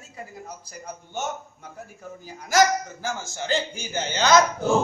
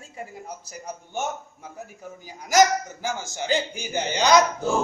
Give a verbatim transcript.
dengan Sayyid Abdullah, maka dikarunia anak bernama Syarif Hidayat.